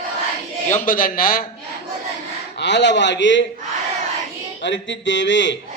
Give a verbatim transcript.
ಎಂಬುದನ್ನು ಆಳವಾಗಿ ಅರಿತಿದ್ದೇವೆ.